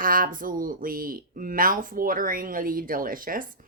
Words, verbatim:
absolutely mouth-wateringly delicious.